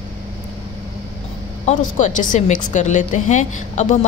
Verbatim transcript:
और उसको अच्छे से मिक्स कर लेते हैं। अब हम